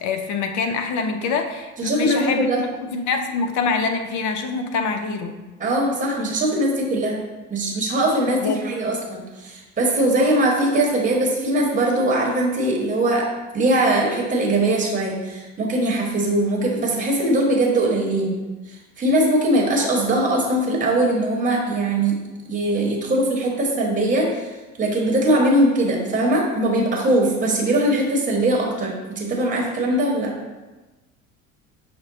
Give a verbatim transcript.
آه، في مكان احلى من كده. هشوف مش الناس دي هحب ان انا كلها. اكون في نفس المجتمع اللي انا فيه، انا هشوف مجتمع غيره. اه صح، مش هشوف الناس دي كلها، مش مش هقف الناس دي في بالظبط. حاجه اصلا. بس وزي ما في كده سلبيات، بس في ناس برضو عارفه انت اللي هو ليها الحته الايجابيه شويه، ممكن يحفزوه ممكن، بس بحس ان دول بجد قليلين. في ناس ممكن ما يبقاش قصدها اصلا في الاول ان هما يعني ي- يدخلوا في الحته السلبيه، لكن بتطلع منهم كده، فاهمه؟ هما بيبقى خوف بس بيروح للحته السلبيه اكتر. انت بتبقى معايا في الكلام ده ولا لا؟